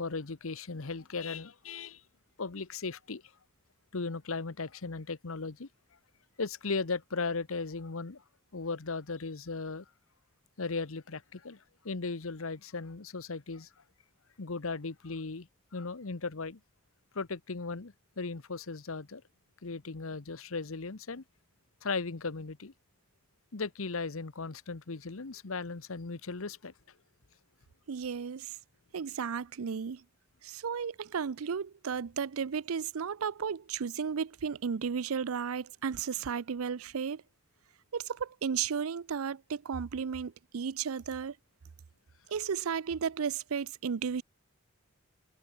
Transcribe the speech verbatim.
for education, healthcare, and public safety to you know climate action and technology. It's clear that prioritizing one over the other is uh, rarely practical. Individual rights and societies good are deeply you know intertwined. Protecting one reinforces the other, creating a just resilience and thriving community. The key lies in constant vigilance, balance, and mutual respect. Yes, exactly. So I, I conclude that the debate is not about choosing between individual rights and society welfare. It's about ensuring that they complement each other. A society that respects individual